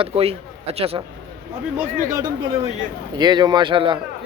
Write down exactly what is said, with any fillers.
कोई अच्छा सा अभी मौसमी गार्डन बने हुए हैं ये जो माशाल्लाह